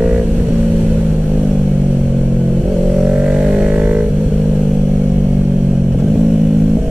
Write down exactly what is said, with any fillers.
(no speech)